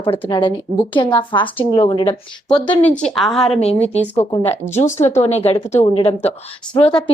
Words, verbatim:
పడుతున్నాడని, ముఖ్యంగా ఫాస్టింగ్ లో ఉండడం, పొద్దున్న నుంచి ఆహారం ఏమీ తీసుకోకుండా జ్యూస్లతోనే గడుపుతూ ఉండడంతో స్పృహ